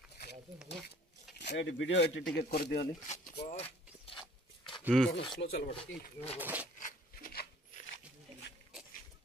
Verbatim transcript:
ଏଠି ଭିଡିଓ ଏଠି ଟିକେ କରିଦିଅନି ହୁଁ ସ୍ଲୋ ଚାଲବ